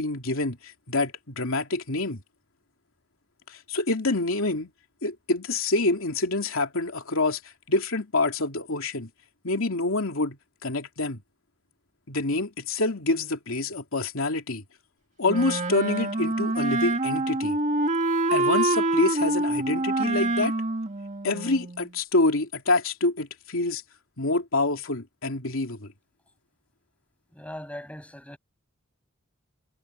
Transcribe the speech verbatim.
been given that dramatic name. So if the name, if the same incidents happened across different parts of the ocean, maybe no one would connect them. The name itself gives the place a personality, almost turning it into a living entity. And once a place has an identity like that, every uh, story attached to it feels more powerful and believable. Yeah, that is such a